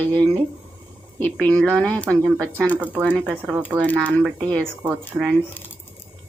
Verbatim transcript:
చేయండి. ఈ పిండిలోనే కొంచెం పచ్చెనపప్పు కానీ పెసరపప్పు కానీ నానబెట్టి వేసుకోవచ్చు ఫ్రెండ్స్.